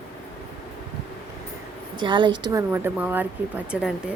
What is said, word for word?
చాలా ఇష్టం అనమాట మా వారికి పచ్చడి అంటే.